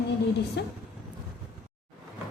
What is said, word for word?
দিয়ে দিছোঁ।